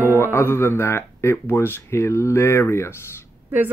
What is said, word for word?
Or other than that, it was hilarious.